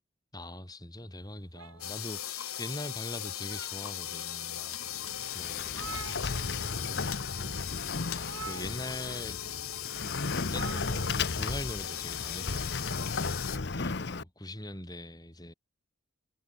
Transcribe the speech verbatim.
아, 진짜 대박이다. 나도 옛날 발라드 되게 좋아하거든. 막, 그, 그 옛날, 옛날 조할 노래도 되게 많이 좋아하고, 구십 년대 이제